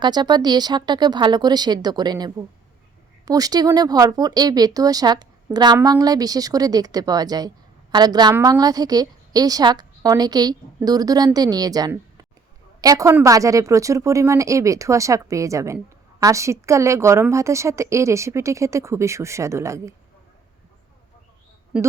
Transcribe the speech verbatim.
ঢাকা চাপা দিয়ে শাকটাকে ভালো করে সেদ্ধ করে নেব। পুষ্টিগুণে ভরপুর এই বেতুয়া শাক গ্রাম বাংলায় বিশেষ করে দেখতে পাওয়া যায়, আর গ্রাম বাংলা থেকে এই শাক অনেকেই দূর দূরান্তে নিয়ে যান। এখন বাজারে প্রচুর পরিমাণে এই বেতুয়া শাক পেয়ে যাবেন, আর শীতকালে গরম ভাতের সাথে এই রেসিপিটি খেতে খুবই সুস্বাদু লাগে।